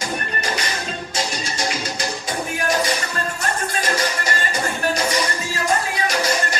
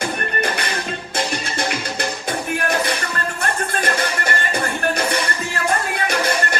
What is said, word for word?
(no speech)